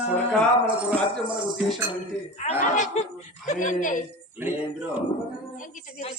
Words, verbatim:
కొడకా మనకు రాజ్యం మనకు దేశం అంటే